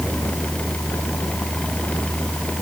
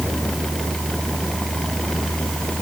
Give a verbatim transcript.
(no speech)